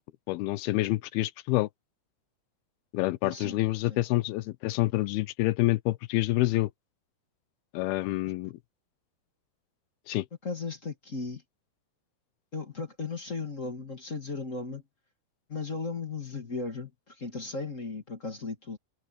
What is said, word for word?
pode não ser mesmo português de Portugal. Grande parte dos Sim, livros até sim. são, até são traduzidos diretamente para o português do Brasil. Ahm, sim, Por acaso este aqui, eu, por ac- eu não sei o nome, não te sei dizer o nome, mas eu lembro-me de ver, porque interessei-me e por acaso li tudo.